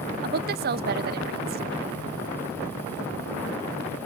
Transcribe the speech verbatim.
I hope this sells better than it reads.